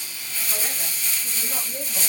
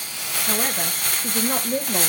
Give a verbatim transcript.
However, he did not live long